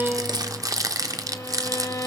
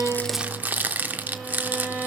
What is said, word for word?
(no speech)